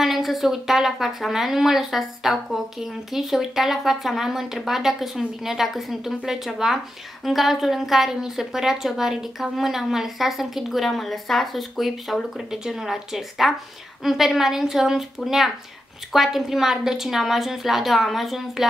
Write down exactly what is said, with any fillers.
Valența se uita la fața mea, nu mă lăsa să stau cu ochii închiși, se uita la fața mea, mă întreba dacă sunt bine, dacă se întâmplă ceva. În cazul în care mi se părea ceva, ridica mâna, mă lăsa să închid gura, mă lăsa să scuip sau lucruri de genul acesta. În permanență îmi spunea: scoatem prima rădăcină, am ajuns la a doua, am ajuns la